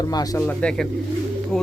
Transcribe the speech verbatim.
মাশাআল্লাহ দেখেন